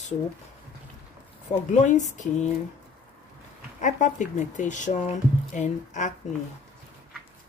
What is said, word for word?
soap for glowing skin, hyperpigmentation, and acne.